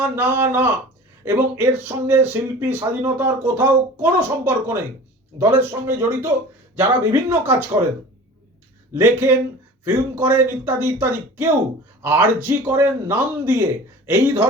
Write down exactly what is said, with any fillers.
না না, এবং এর সঙ্গে শিল্পী স্বাধীনতার কোথাও কোনো সম্পর্ক নেই। দলের সঙ্গে জড়িত যারা বিভিন্ন কাজ করেন, লেখেন, ফিল্ম করেন ইত্যাদি ইত্যাদি, কেউ আরজি করেন নাম দিয়ে এই ধরনের